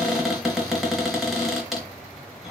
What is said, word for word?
(no speech)